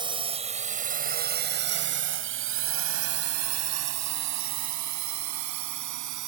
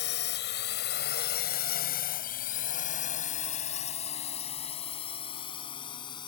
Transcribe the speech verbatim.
(no speech)